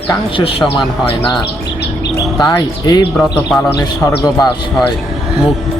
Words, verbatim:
কাংশের সমান হয় না। তাই এই ব্রত পালনে স্বর্গবাস হয়, মুক্তি